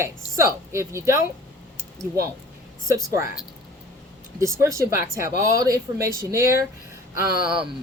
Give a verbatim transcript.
Okay, so if you don't, you won't. Subscribe. Description box have all the information there. Um,